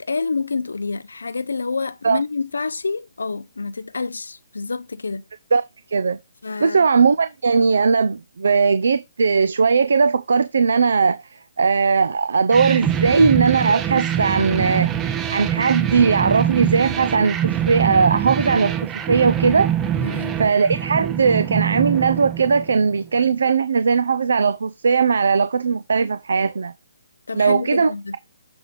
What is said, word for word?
تقال ممكن تقوليها، الحاجات اللي هو ما صح. ينفعش اه ما تتقالش بالظبط كده. بالظبط كده. ف بص هو عموما يعني انا ب- جيت شويه كده فكرت ان انا آه، ادور ازاي ان انا ابحث عن عن حد يعرفني ازاي ابحث عن الخصوصيه، آه، احافظ على الخصوصيه وكده. فلقيت حد كان عامل ندوه كده كان بيتكلم فيها ان احنا ازاي نحافظ على الخصوصيه مع العلاقات المختلفه في حياتنا. طب لو حلو كده. جدا ده.